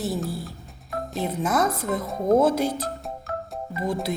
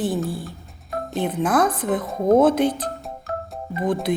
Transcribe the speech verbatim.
лінії. І в нас виходить будинок.